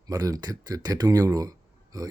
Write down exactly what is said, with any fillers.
말하자면 대, 대통령으로